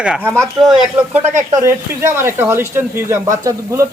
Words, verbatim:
টাকা? হ্যাঁ মাত্র এক লক্ষ টাকা একটা রেড ফ্রিজিয়াম আর একটা হলিস্টেইন ফ্রিজিয়াম। বাচ্চাগুলো